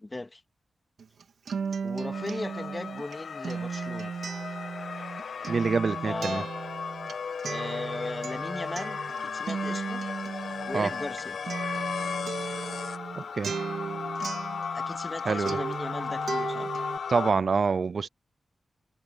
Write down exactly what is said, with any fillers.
مبابي. ورافينيا كان جايب جونين لبرشلونة. مين اللي جاب الاثنين التانيين؟ آه، لامين يامال اكيد سمعت اسمه، وإيريك اه جارسيا اوكي اكيد سمعت حلو اسم ده لامين يامال ده كتير صح؟ طبعا. اه وبص